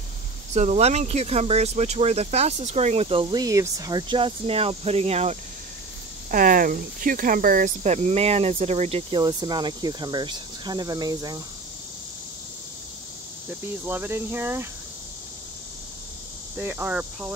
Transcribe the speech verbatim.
So the lemon cucumbers, which were the fastest growing with the leaves, are just now putting out um, cucumbers, but man, is it a ridiculous amount of cucumbers. It's kind of amazing. The bees love it in here. They are pollinating.